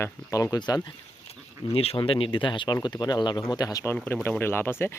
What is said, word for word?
পালন করতে চান নিঃসন্দেহে নির্দ্বিধায় হাঁস পালন করতে পারেন। আল্লাহর রহমতে হাঁস পালন করে মোটামুটি লাভ আছে।